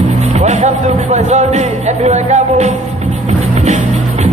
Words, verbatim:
Welcome to People Islam di M B Y Kamu.